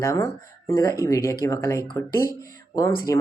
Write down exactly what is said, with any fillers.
ముందుగా ఈ వీడియోకి ఒక లైక్ కొట్టి ఓం శ్రీ